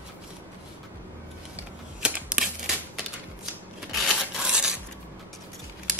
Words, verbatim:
(no speech)